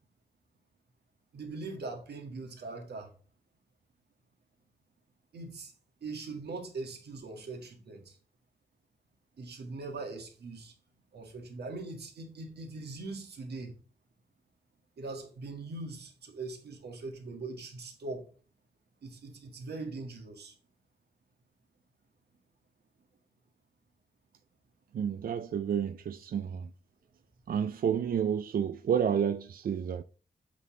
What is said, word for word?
The belief that pain builds character, it it should not excuse unfair treatment. It should never excuse unfair treatment. I mean, it's it, it, it is used today. It has been used to excuse unfair treatment, but it should stop. It's it's it's very dangerous. Hmm, that's a very interesting one. And for me also, what I would like to say is that